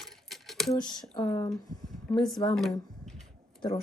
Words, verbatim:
Тож, ми з вами